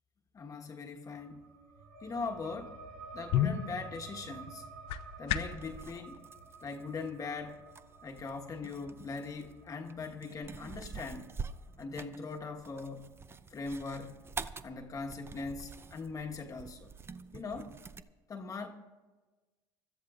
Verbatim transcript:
I'm also very fine. You know about the good and bad decisions the make between like good and bad, like often you blurry and but we can understand and then thought of a framework and the consequence and mindset also. You know, the mark